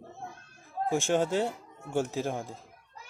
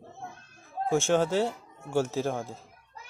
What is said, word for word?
خوشو هده گلتیره هده